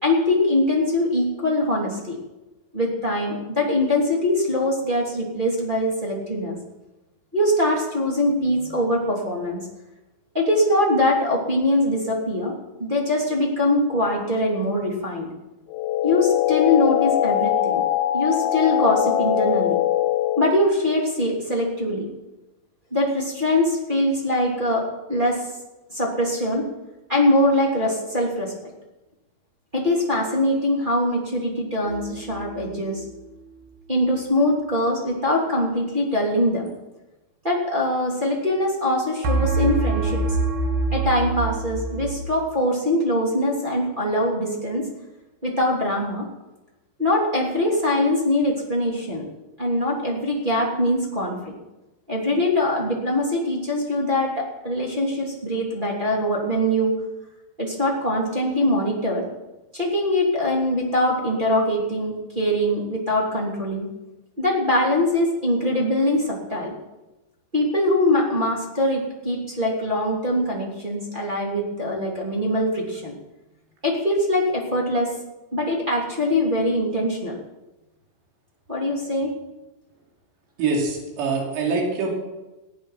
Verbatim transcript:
And think intensive equal honesty. With time, that intensity slows gets replaced by selectiveness. You start choosing peace over performance. It is not that opinions disappear, they just become quieter and more refined. You still notice everything, you still gossip internally, but you share se- selectively. That restraints feels like uh, less suppression and more like self respect. It is fascinating how maturity turns sharp edges into smooth curves without completely dulling them. That uh, selectiveness also shows in friendships. As time passes, we stop forcing closeness and allow distance without drama. Not every silence needs explanation, and not every gap means conflict. Everyday do- diplomacy teaches you that relationships breathe better when you it's not constantly monitored. Checking it in without interrogating, caring without controlling. That balance is incredibly subtle. People who ma- master it keeps like long-term connections alive with uh, like a minimal friction. It feels like effortless, but it actually very intentional. What do you say? Yes, uh, I like your